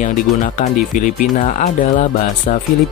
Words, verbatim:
Yang digunakan di Filipina adalah bahasa Filipina.